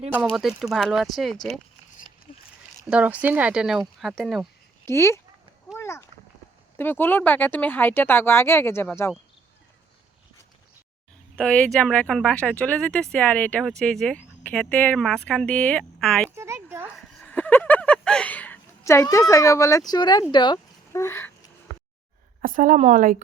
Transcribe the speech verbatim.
সম্ভবত একটু ভালো আছে। এই যে ধরো সিন হাইটে নেও, হাতে নেও। কি তুমি কুলুর বাঁকা, তুমি হাইটে তাগো, আগে আগে যাবা, যাও। তো এই যে আমরা এখন বাসায় চলে যেতেছি। আর এটা হচ্ছে এই যে ক্ষেতের মাঝখান দিয়ে আই চাইতেছে বলে চুরের ডগ। আসসালামু আলাইকুম।